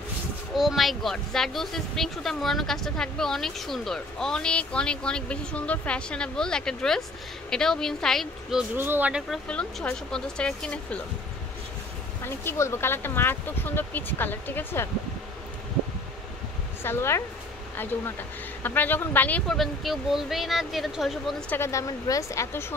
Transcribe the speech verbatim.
ও মাই god, জারদোস spring সুতা মোড়ানো কাজটা থাকবে অনেক সুন্দর, অনেক অনেক অনেক বেশি সুন্দর, ফ্যাশনেবল একটা ড্রেস। এটাও বিন সাইড, দ্রুত অর্ডার করে ফেলুন, ছয়শো পঞ্চাশ টাকা কিনে ফেলুন। মানে কি বলবো, কালারটা মারাত্মক সুন্দর, পিচ কালার, ঠিক আছে। সালোয়ার আর যৌনাটা আপনারা যখন বানিয়ে পড়বেন কেউ বলবেই না যে এটা ছয়শো পঞ্চাশ টাকা দামের ড্রেস, এত